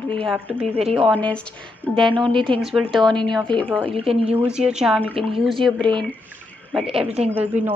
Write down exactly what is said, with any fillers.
We have to be very honest, then only things will turn in your favor. You can use your charm, you can use your brain, but everything will be no